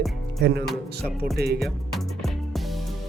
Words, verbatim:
എന്നെ ഒന്ന് സപ്പോർട്ട് ചെയ്യുക.